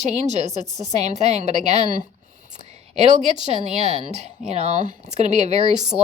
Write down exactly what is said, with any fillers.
changes. It's the same thing. But again, it'll get you in the end. You know, it's going to be a very slow